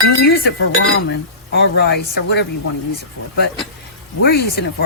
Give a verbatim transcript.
You can use it for ramen or rice or whatever you want to use it for. But we're using it for